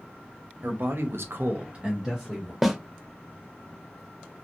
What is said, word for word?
Her body was cold and deathly white.